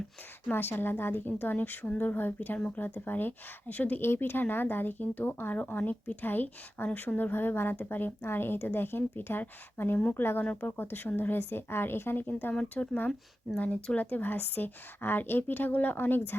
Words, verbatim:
মাশাআল্লাহ দাদি কিন্তু অনেক সুন্দরভাবে পিঠার মুখ লাগাতে পারে। শুধু এই পিঠা না, দাদি কিন্তু আরও অনেক পিঠাই অনেক সুন্দরভাবে বানাতে পারে। আর এই তো দেখেন পিঠার মানে মুখ লাগানোর পর কত সুন্দর হয়েছে। আর এখানে কিন্তু আমার ছোট মা মানে চুলাতে ভাজছে। আর এই পিঠাগুলো অনেক